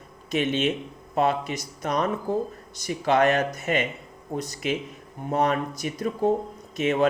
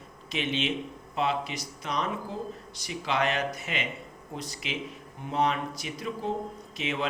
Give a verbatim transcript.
के लिए पाकिस्तान को शिकायत है, उसके मानचित्र को केवल